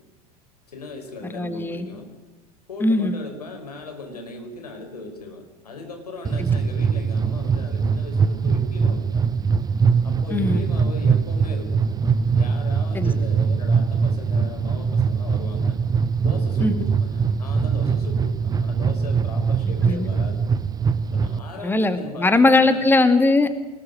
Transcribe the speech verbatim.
சின்ன வயசுல இருந்து எனக்கு ரொம்ப பரவாயில்லையே! பிடிக்கும். போட்டு ம்ஹ்ம். மட்டும் எடுப்பேன். மேல கொஞ்சம் நெய் ஊத்தி நான் எடுத்து வச்சுருவேன். அதுக்கப்புறம் என்னாச்சுன்னா, எங்க வீட்ல எங்க அம்மா வந்து நாங்க சின்ன வயசுல இருக்கும்போது இட்லி மாவு வித்தாங்க. அப்போ இட்லி ம். மாவு எப்பவுமே இருக்கும். யாராவது சரி, சரி. என்னோட அத்தை பசங்க, மாமா பசங்கலாம் வருவாங்க. தோசை சுட்டு ம். குடுப்பேன் நானு. நான் தான் தோசை சுட்டு குடுப்பேன். ஆனா தோசை ப்ராப்பர் ஷேப்லயே ம். வராது. இப்ப நான் பரவால்ல. ஆரம்பத்துல இந்த மாரி ஆரம்ப பண்ணேன். காலத்துல வந்து